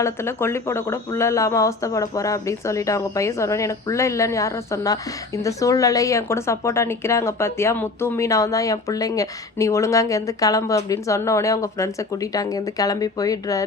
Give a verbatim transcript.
காலத்தில் கொல்லி போட கூட புள்ள இல்லாமல் அவஸ்தைப்பட போகிறேன் அப்படின்னு சொல்லிட்டு அவங்க பையன் சொன்னோன்னே, எனக்கு புள்ள இல்லைன்னு யாரை சொன்னா, இந்த சூழ்நிலை என் கூட சப்போர்ட்டாக நிற்கிறாங்க பார்த்தியா, முத்து மீனாவும் தான் என் பிள்ளைங்க, நீ ஒழுங்கா அங்கேருந்து கிளம்பு அப்படின்னு சொன்ன உடனே அவங்க ஃப்ரெண்ட்ஸை கூட்டிகிட்டு அங்கேருந்து கிளம்பி போயிடுறாரு.